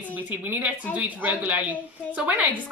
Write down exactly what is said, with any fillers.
We need us to do it regularly. So when I discovered